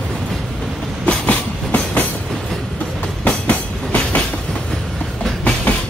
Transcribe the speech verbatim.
(no speech)